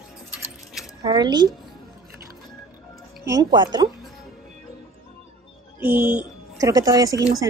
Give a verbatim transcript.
Harley en cuatro. Y creo que todavía seguimos en